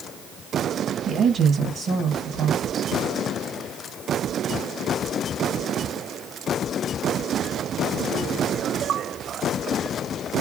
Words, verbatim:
The edges are sorrowful thoughts.